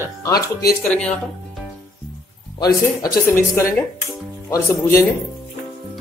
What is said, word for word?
आंच को तेज करेंगे यहाँ पर और इसे अच्छे से मिक्स करेंगे और इसे भूजेंगे।